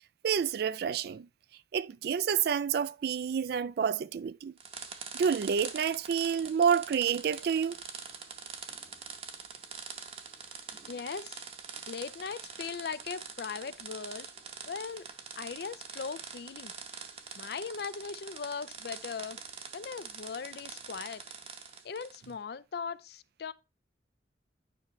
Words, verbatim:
feels refreshing. It gives a sense of peace and positivity. Do late nights feel more creative to you? Yes, late nights feel like a private world where ideas flow freely. My imagination works better when the world is quiet. Even small thoughts turn